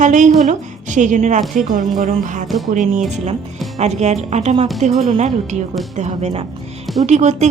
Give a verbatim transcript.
ভালোই হলো। সেই জন্য রাত্রে গরম গরম ভাতও করে নিয়েছিলাম। আজকে আর আটা মাখতে হলো না, রুটিও করতে হবে না। রুটি করতে